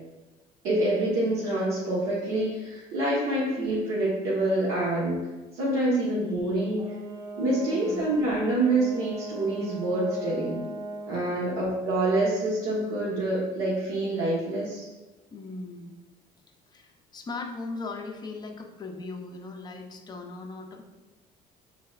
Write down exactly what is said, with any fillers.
If everything runs perfectly, life might feel predictable and sometimes even boring. Mistakes and randomness make stories worth telling, and a flawless system could uh, like feel lifeless. Smart homes already feel like a preview, you know, lights turn on auto